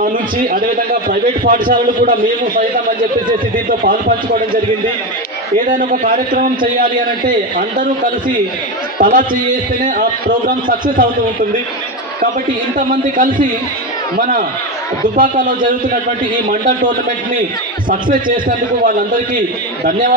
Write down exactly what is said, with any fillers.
నుంచి అదేవిధంగా ప్రైవేట్ పాఠశాలలు కూడా మేము సైతం అని చెప్పేసి దీంతో పాలు పంచుకోవడం జరిగింది. ఏదైనా ఒక కార్యక్రమం చేయాలి అని అంటే అందరూ కలిసి తలా చేస్తేనే ఆ ప్రోగ్రామ్ సక్సెస్ అవుతూ ఉంటుంది. కాబట్టి ఇంతమంది కలిసి మన దుబ్బాకలో జరుగుతున్నటువంటి ఈ మండల్ టోర్నమెంట్ని సక్సెస్ చేసేందుకు వాళ్ళందరికీ ధన్యవాదాలు.